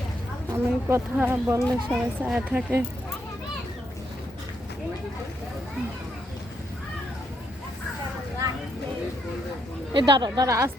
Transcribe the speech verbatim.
আমি কথা বললে সবাই চায় থাকে। এই দাঁড়া দাঁড়া আস্তে